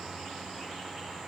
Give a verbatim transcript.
(no speech)